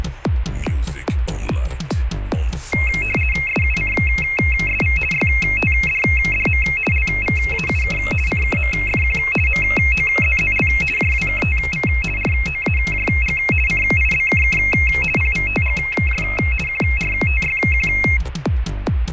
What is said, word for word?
(no speech)